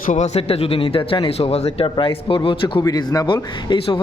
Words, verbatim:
Sofa সেটটা যদি নিতে চান এই সোফা সেটটার প্রাইস পড়বে হচ্ছে খুবই রিজনেবল। এই সোফা